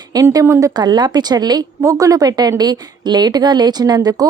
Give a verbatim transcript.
ఇంటి ముందు కల్లాపి చల్లి ముగ్గులు పెట్టండి. లేటుగా లేచినందుకు